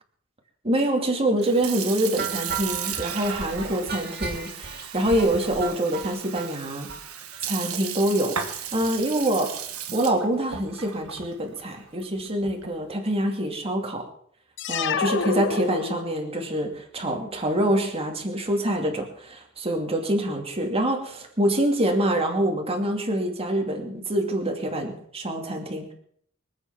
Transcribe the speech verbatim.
没有，其实我们这边很多日本餐厅，然后韩国餐厅，然后也有一些欧洲的，像西班牙餐厅都有。嗯、因为我我老公他很喜欢吃日本菜，尤其是那个 teppanyaki 烧烤，呃，就是可以在铁板上面就是炒炒肉食啊、青蔬菜这种，所以我们就经常去。然后母亲节嘛，然后我们刚刚去了一家日本自助的铁板烧餐厅，